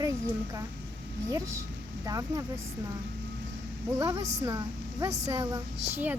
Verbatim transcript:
Українка. Вірш «Давня весна». Була весна, весела, щедра.